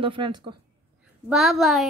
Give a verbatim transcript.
दो फ्रेंड्स को bye bye.